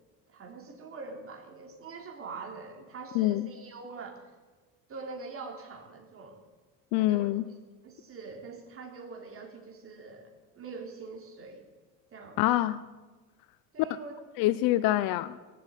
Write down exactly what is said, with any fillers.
好像是中国人吧，应该是应该是华人，他是 嗯 C E O 嘛，做那个药厂的这种，那种嗯是，但是他给我的要求就是没有薪水这样子。啊，那对我。谁去干呀？